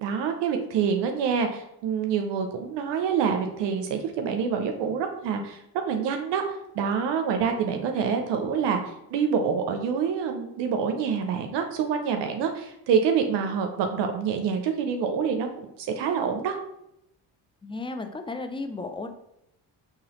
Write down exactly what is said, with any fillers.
Đó, cái việc thiền á nha, ừm, nhiều người cũng nói á là việc thiền sẽ giúp cho bạn đi vào giấc ngủ rất là rất là nhanh đó. Đó, ngoài ra thì bạn có thể thử là đi bộ ở dưới, ưm, đi bộ ở nhà bạn á, xung quanh nhà bạn á, thì cái việc mà hợp vận động nhẹ nhàng trước khi đi ngủ thì nó cũng sẽ khá là ổn đó. Nghe mình có thể là đi bộ